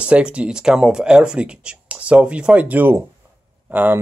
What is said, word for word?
safety, it's come of air leakage. So if I do um,